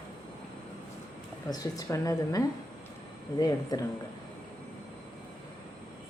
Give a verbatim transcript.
இப்போ ஸ்டிச் பண்ணதுமே இதை எடுத்துடுங்க.